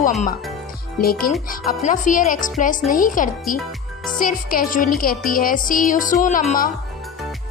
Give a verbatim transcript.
अम्मा, लेकिन अपना फियर एक्सप्रेस नहीं करती, सिर्फ कैजुअली कहती है सी यू सून अम्मा।